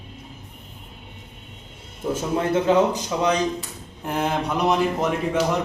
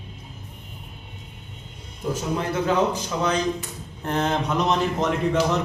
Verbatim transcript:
তো সম্মানিত গ্রাহক, সবাই ভালো মানের কোয়ালিটি ব্যবহার